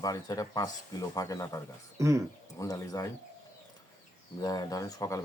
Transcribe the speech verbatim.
বাড়ি ছেড়ে পাঁচ কিলো ফাঁকে লাটার গাছ হুন্ডালি যাই ধরেন সকাল